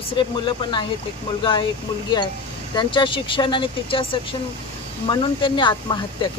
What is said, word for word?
दुसरे मुलं पण आहेत, एक मुलगा आहे, एक मुलगी आहे. त्यांच्या शिक्षण आणि तिच्या सक्षम म्हणून त्यांनी आत्महत्या केली.